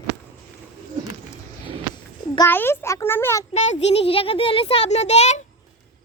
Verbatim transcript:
Guys এখন আমি একটা জিনিস দেখাতে চলেছি আপনাদের।